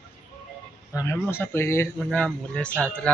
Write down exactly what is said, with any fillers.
Vamos a pedir una hamburguesa atrás.